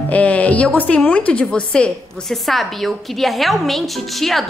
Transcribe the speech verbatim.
É, e eu gostei muito de você, você sabe, eu queria realmente te adotar.